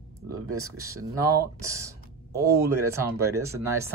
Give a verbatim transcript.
little viscous Chenault. Oh, look at that Tom Brady. That's a nice